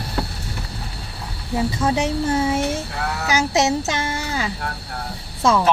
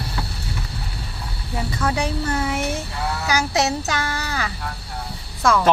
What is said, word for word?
ยังเข้าได้ไหมกางเต็นท์จ้าสอง